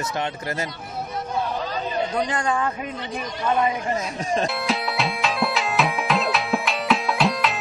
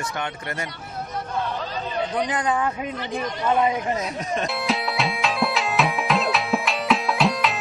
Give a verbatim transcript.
Start कर दें दुनिया का आखिरी नदी काला एक है।